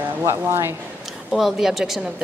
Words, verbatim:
Uh, what, why? Well, the objection of the